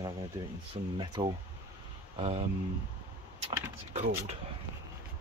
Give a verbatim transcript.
I'm going to do it in some metal, um, what's it called?